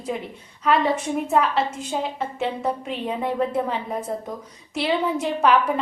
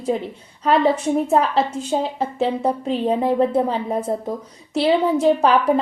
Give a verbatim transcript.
खिचडी हा लक्ष्मीचा अतिशय अत्यंत प्रिय नैवेद्य मानला जातो। तीळ म्हणजे पाप